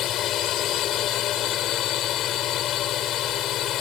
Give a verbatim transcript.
(no speech)